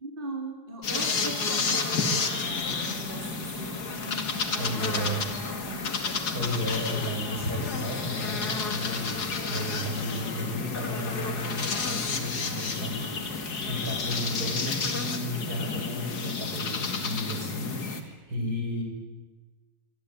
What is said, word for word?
Não, eu eu sei qual que é o o o negócio sim, eu acho que eu já ouvi falar. Pois é, é, essa história é, ele explica mais ou menos que ele tá com um tênis e ela tá com um sapato de de assim, e